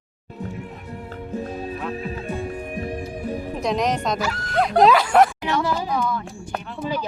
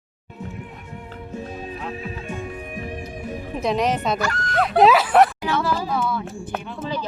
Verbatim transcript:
전에 사도 너무 거 제발